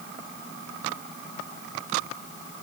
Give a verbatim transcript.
(no speech)